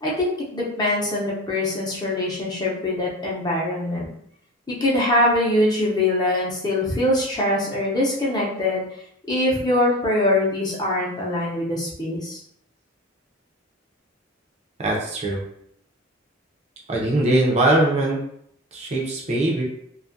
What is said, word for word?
I think it depends on the person's relationship with that environment. You could have a huge villa and still feel stressed or disconnected if your priorities aren't aligned with the space. That's true. I think the environment shapes behavior.